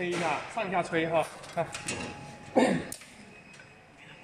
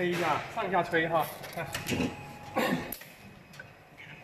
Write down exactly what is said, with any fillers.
吹一下，上下吹哈，看。